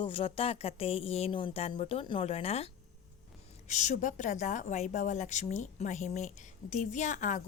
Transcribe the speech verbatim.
ವ್ರತ ಕತೆ ಏನು ಅಂತ ಅಂದ್ಬಿಟ್ಟು ನೋಡೋಣ. ಶುಭಪ್ರದ ವೈಭವಲಕ್ಷ್ಮಿ ಮಹಿಮೆ. ದಿವ್ಯ ಹಾಗೂ